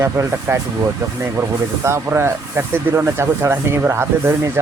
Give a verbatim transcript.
আপেলটা কাটবো, যখন একবার বলেছে তারপরে কাটতে দিল না চাকু ছাড়া নিয়ে, এবার হাতে ধরে নিয়ে